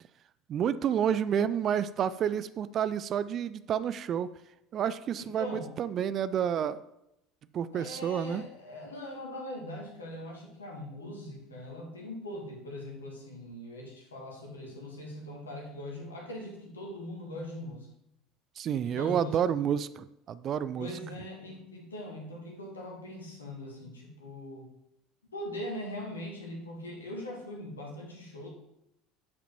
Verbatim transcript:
Muito longe mesmo, mas tá feliz por estar ali só de estar no show. Eu acho que isso vai muito Então, também, né, da, de por pessoa, né? é, é- não, na verdade, cara, eu acho que a música, ela tem um poder. Por exemplo, assim, eu ia te falar sobre isso. Eu não sei se tu é um cara que gosta de. Acredito que todo mundo gosta de música. Sim, eu Todo adoro mundo. música, adoro Pois música. é, en- então, então o que que eu tava pensando, assim, tipo, poder, né, realmente ali, porque eu já fui bastante show.